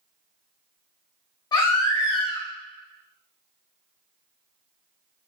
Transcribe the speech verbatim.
(no speech)